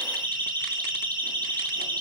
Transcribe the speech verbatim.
(no speech)